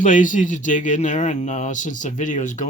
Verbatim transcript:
lazy to dig in there, and uh, since the video is going